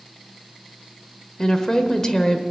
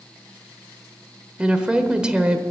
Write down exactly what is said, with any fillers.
In a fragmentary